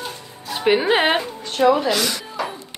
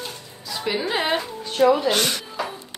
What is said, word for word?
Spændende. Show dem.